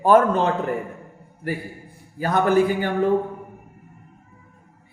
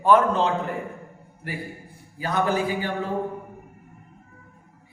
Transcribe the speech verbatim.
और not red. देखिए यहां पर लिखेंगे हम लोग